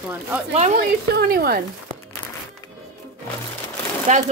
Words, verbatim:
One. Oh, why won't you show anyone? That's